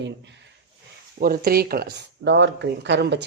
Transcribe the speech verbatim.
ஒரு three colours dark green கரும்பச்சை